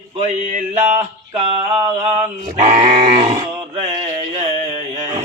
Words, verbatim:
বইলা কান্দে রে